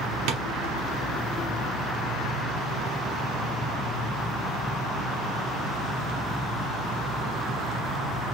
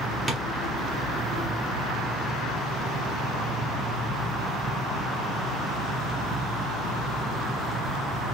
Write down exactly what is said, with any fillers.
(no speech)